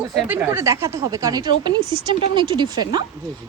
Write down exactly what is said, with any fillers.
Open করে দেখাতে হবে কারণ এটার ওপেনিং সিস্টেমটা মানে একটু ডিফারেন্ট না।